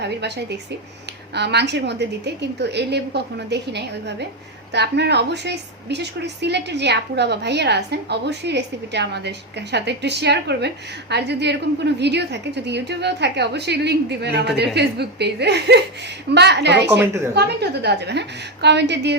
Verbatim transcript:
ভাবির বাসায় দেখছি মাংসের মধ্যে দিতে, কিন্তু এই লেবু কখনো দেখি নাই ওইভাবে। তো আপনারা অবশ্যই বিশেষ করে সিলেটের যে আপুরা বা ভাইয়ারা আছেন অবশ্যই রেসিপিটা আমাদের সাথে একটু শেয়ার করবেন। আর যদি এরকম কোনো ভিডিও থাকে, যদি ইউটিউবেও থাকে, অবশ্যই লিংক দিবেন আমাদের ফেসবুক পেজে বা কমেন্টে তো দেওয়া যাবে। হ্যাঁ, কমেন্টে দিয়ে